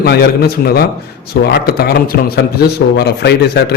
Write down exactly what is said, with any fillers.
நான் ஏற்கனவே சொன்னதான். ஸோ ஆட்டத்தை ஆரம்பிச்சிடுவாங்க சன் பிக்சர்ஸ். ஸோ வர ஃப்ரைடே சாட்டர்டே